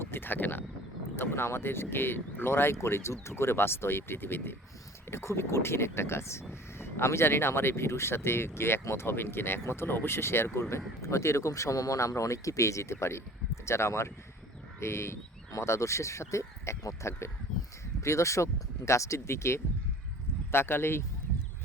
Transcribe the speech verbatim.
মুক্তি থাকে না, তখন আমাদেরকে লড়াই করে যুদ্ধ করে বাঁচতে হয় এই পৃথিবীতে। এটা খুবই কঠিন একটা কাজ। আমি জানি না আমার এই ভিডিওর সাথে কেউ একমত হবেন কি না, একমত হলে অবশ্যই শেয়ার করবেন। হয়তো এরকম সমমন আমরা অনেককে পেয়ে যেতে পারি যারা আমার এই মতাদর্শের সাথে একমত থাকবেন। প্রিয় দর্শক, গাছটির দিকে তাকালেই